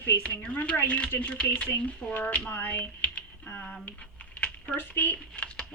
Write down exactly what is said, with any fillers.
interfacing. Remember I used interfacing for my um, purse feet?